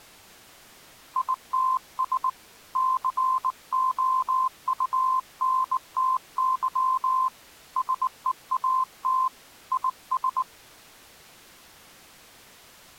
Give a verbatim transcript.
(no speech)